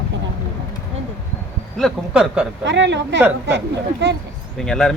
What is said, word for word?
இல்லை உட்கார் உட்கார் உட்கார் உட்கார் நீங்கள் எல்லாருமே